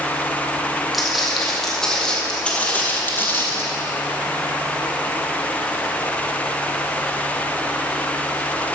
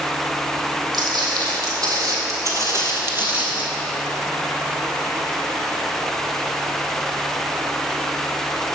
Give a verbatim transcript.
(no speech)